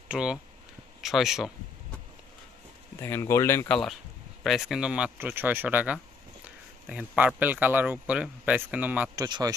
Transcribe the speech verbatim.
মাত্র ছয়শো। দেখেন গোল্ডেন কালার, প্রাইস কিন্তু মাত্র ছয়শো টাকা। দেখেন পার্পেল কালারের উপরে প্রাইস কিন্তু মাত্র ছয়শো।